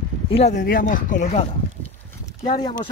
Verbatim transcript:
y la tendríamos colocada. ¿Qué haríamos